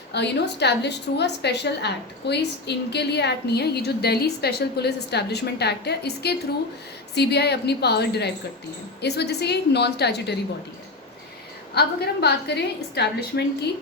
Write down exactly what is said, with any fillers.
You know establish through a special act, कोई इनके लिए एक्ट नहीं है, ये जो Delhi special police establishment act है इसके थ्रू सीबीआई अपनी पावर डिराइव करती है, इस वजह से ये एक नॉन स्टैट्यूटरी बॉडी है। अब अगर हम बात करें इस्टेब्लिशमेंट की,